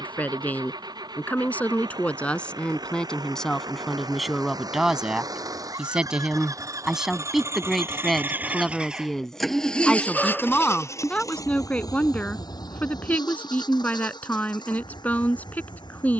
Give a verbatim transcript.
Fred again, and coming suddenly towards us, and planting himself in front of Monsieur Robert Darzac, he said to him, "I shall beat the great Fred, clever as he is. I shall beat them all." That was no great wonder, for the pig was eaten by that time, and its bones picked clean.